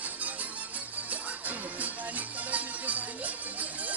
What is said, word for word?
Jawani, color ni Jawani.